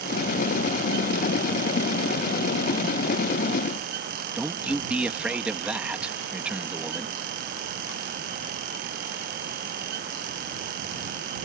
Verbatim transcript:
"Don't you be afraid of that," returned the woman.